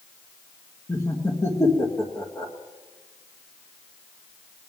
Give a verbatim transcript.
(no speech)